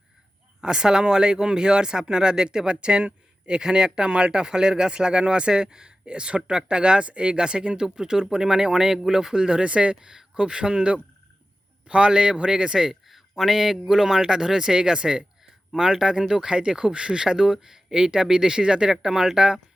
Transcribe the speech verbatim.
আসসালামু আলাইকুম ভিউয়ার্স, আপনারা দেখতে পাচ্ছেন এখানে একটা মাল্টা ফলের গাছ লাগানো আছে। ছোট্ট একটা গাছ, এই গাছে কিন্তু প্রচুর পরিমাণে অনেকগুলো ফুল ধরেছে, খুব সুন্দর ফলে ভরে গেছে, অনেকগুলো মাল্টা ধরেছে এই গাছে। মালটা কিন্তু খাইতে খুব সুস্বাদু, এইটা বিদেশি জাতের একটা মালটা।